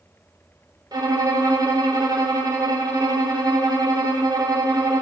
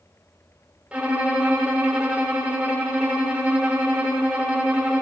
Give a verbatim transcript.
(no speech)